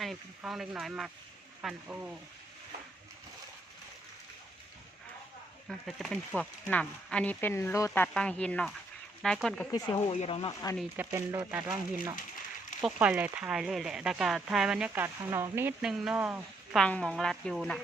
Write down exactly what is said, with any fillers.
อันนี้เป็นของเล็กน้อยมักฟันโอมันก็จะเป็นพวกหนำอันนี้เป็นโลตัสบางหินเนาะหลายคนก็คือเสียหูอยู่ตรงเนาะอันนี้จะเป็นโลตัสบางหินเนาะพวกคอยเลยทายเลยแหละแต่ก็ทายบรรยากาศข้างนอกนิดนึงเนาะฟังหมองลัดอยู่นะ